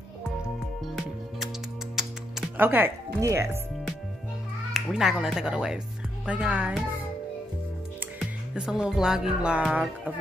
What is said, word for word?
Okay, yes. We're not gonna let that go to waste. But guys, it's a little vloggy vlog of